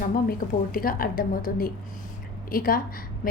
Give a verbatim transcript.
మీకు పూర్తిగా అర్థమవుతుంది. ఇక